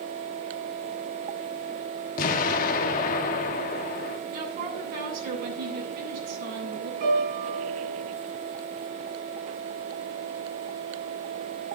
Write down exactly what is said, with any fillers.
Now Farmer Bowser, when he had finished sawing the wood,